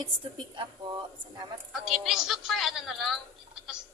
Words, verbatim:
It's to pick up po. Salamat po. Okay, please look for ano na lang.